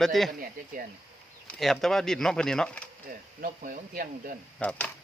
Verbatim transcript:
แล้วที่แอบแต่ว่าดินเนาะเพิ่นนี่เนาะเออนกหวยของเที่ยงเดินครับ